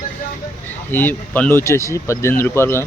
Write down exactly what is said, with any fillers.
ఈ పండు వచ్చేసి పద్దెనిమిది రూపాయలుగా